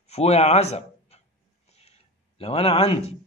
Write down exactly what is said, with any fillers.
فوق يا عزب. لو انا عندي